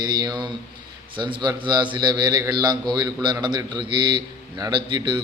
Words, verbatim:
தெரியும். சன்ஸ் பர்தா சில வேலைகள்லாம் கோவிலுக்குள்ளே நடந்துகிட்டு இருக்கு, நடத்திட்டு